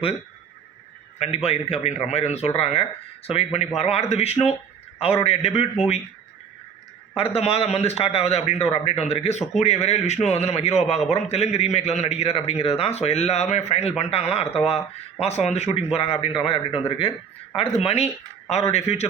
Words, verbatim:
வாய்ப்பு கண்டிப்பாக இருக்குது அப்படின்ற மாதிரி வந்து சொல்கிறாங்க. ஸோ வெயிட் பண்ணி பாருவோம். அடுத்து விஷ்ணு அவருடைய டெபியூட் மூவி அடுத்த மாதம் வந்து ஸ்டார்ட் ஆகுது அப்படின்ற ஒரு அப்டேட் வந்திருக்கு. ஸோ கூடிய விரைவில் விஷ்ணுவை வந்து நம்ம ஹீரோவை பார்க்க போகிறோம். தெலுங்கு ரீமேக்கில் வந்து நடிக்கிறார் அப்படிங்கிறது தான். ஸோ எல்லாமே ஃபைனல் பண்ணிட்டாங்களாம். அடுத்த வா மாதம் வந்து ஷூட்டிங் போகிறாங்க அப்படின்ற மாதிரி அப்டேட் வந்திருக்கு. அடுத்து மணி அவருடைய ஃபியூச்சர்